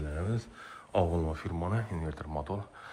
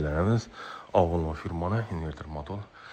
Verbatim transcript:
Og'ilma firmani invertor motor